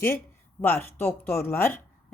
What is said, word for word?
var. Doktor var.